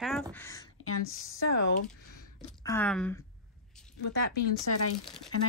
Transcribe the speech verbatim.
have. And so, um, with that being said, I, and I